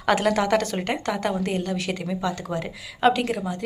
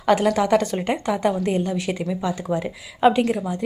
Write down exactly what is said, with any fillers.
அதெல்லாம் தாத்தாட்ட சொல்லிட்டேன், தாத்தா வந்து எல்லா விஷயத்தையுமே பார்த்துக்குவார் அப்படிங்கிற மாதிரி